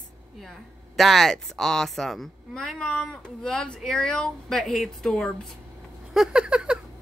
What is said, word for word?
Yeah. That's awesome. My mom loves Ariel, but hates Dorbs.